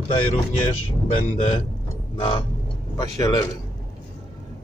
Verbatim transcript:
Tutaj również będę na pasie lewym.